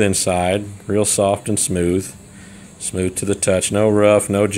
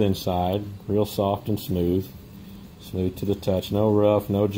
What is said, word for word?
Inside, real soft and smooth. Smooth to the touch, no rough, no